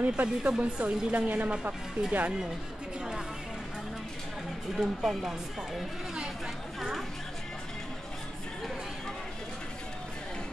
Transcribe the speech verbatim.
Kami pa dito, bunso, hindi lang yan na mapapilian mo. Wala akong ano. Idumpan lang pa eh. Ha?